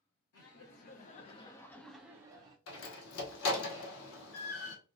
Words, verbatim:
(no speech)